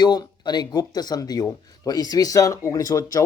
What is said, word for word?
અને ગુપ્ત સંધિઓ. તો ઈસવીસન ઓગણીસો ચૌદ